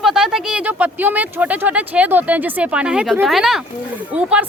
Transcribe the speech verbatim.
बताया था कि ये जो पत्तियों में छोटे छोटे छेद होते हैं जिससे पानी निकलता है ना, ऊपर